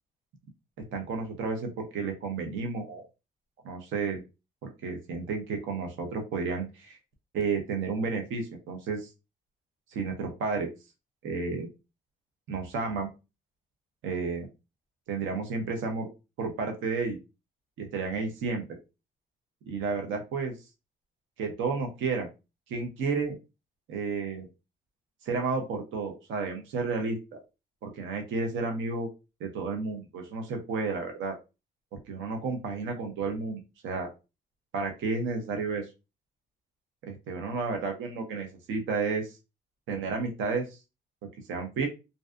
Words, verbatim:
Están con nosotros a veces porque les convenimos o o no sé, porque sienten que con nosotros podrían eh, tener un beneficio. Entonces, si nuestros padres eh, nos aman, eh, tendríamos siempre ese amor por parte de ellos y estarían ahí siempre. Y la verdad es pues que todos nos quieran. ¿Quién quiere eh, ser amado por todos? O sea, debemos ser realistas, porque nadie quiere ser amigo de todo el mundo. Eso no se puede, la verdad, porque uno no compagina con todo el mundo. O sea, ¿para qué es necesario eso? Este, uno, la verdad, pues, lo que necesita es tener amistades pues, que sean firmes